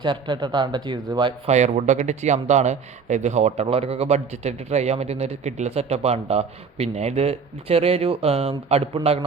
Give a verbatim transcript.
ചിരട്ടയിട്ടാണ് ചെയ്തത്. ഫയർ വുഡൊക്കെ ഇട്ട് ചെയ്യാവുന്നതാണ്. ഇത് ഹോട്ടലുള്ളവർക്കൊക്കെ ബഡ്ജറ്റായിട്ട് ട്രൈ ചെയ്യാൻ പറ്റുന്ന ഒരു കിട്ടില്ല സെറ്റപ്പാണ് കേട്ടോ. പിന്നെ ഇത് ചെറിയൊരു അടുപ്പുണ്ടാക്കണം